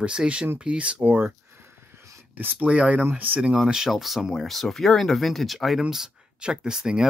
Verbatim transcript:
conversation piece or display item sitting on a shelf somewhere. So if you're into vintage items, check this thing out.